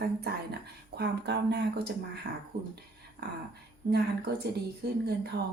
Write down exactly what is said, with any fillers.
ตั้งใจนะความก้าวหน้าก็จะมาหาคุณงานก็จะดีขึ้นเงินทอง